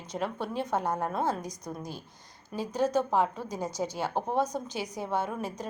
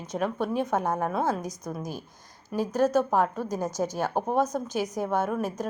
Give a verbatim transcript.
ఉంచడం పుణ్యఫలాలను అందిస్తుంది. నిద్రతో పాటు దినచర్య. ఉపవాసం చేసేవారు నిద్ర